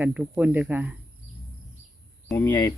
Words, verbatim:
กันทุกคนเด้อค่ะโมเมีย